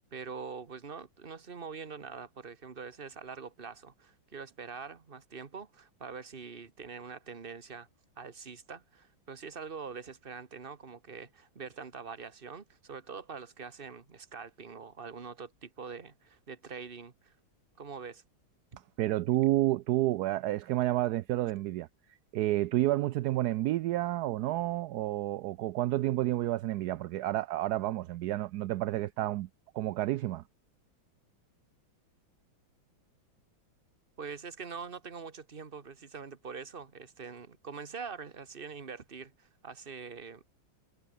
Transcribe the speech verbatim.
pero pues no, no estoy moviendo nada. Por ejemplo, ese es a largo plazo. Quiero esperar más tiempo para ver si tiene una tendencia alcista. Pero sí es algo desesperante, ¿no? Como que ver tanta variación, sobre todo para los que hacen scalping o algún otro tipo de, de trading. ¿Cómo ves? Pero tú, tú, eh, es que me ha llamado la atención lo de Nvidia. Eh, ¿tú llevas mucho tiempo en Nvidia o no? ¿O, o cu- cuánto tiempo, tiempo llevas en Nvidia? Porque ahora, ahora vamos, Nvidia no, ¿no te parece que está un- como carísima? Pues es que no, no tengo mucho tiempo precisamente por eso. Este, comencé a, re- así a invertir hace